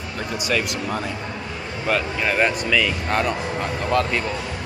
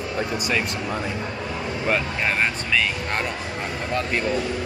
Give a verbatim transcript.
They could save some money. But, you know, that's me. I don't, a lot of people